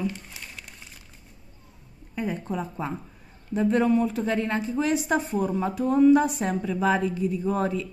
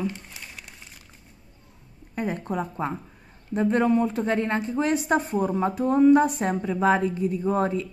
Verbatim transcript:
ed eccola qua, davvero molto carina anche questa, forma tonda, sempre vari ghirigori